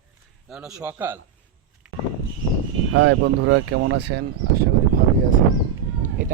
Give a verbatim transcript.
সকাল। হাই বন্ধুরা, কেমন আছেন? আশা করি ভালোই আছেন।